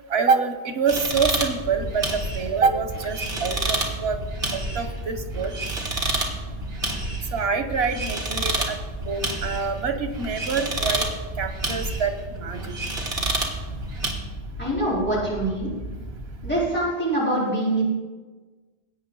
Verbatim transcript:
I was, it was so simple, but the flavor was just out of uh, out of this world. So I tried making it at home, uh, but it never quite captures that magic. I know what you mean. There's something about being